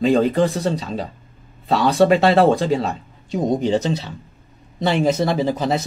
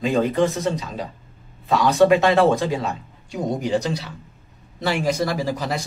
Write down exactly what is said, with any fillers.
没有一个是正常的，反而是被带到我这边来，就无比的正常。那应该是那边的宽带